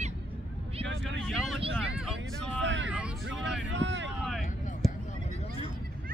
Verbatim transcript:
You guys gotta yell at that. Outside, outside, outside.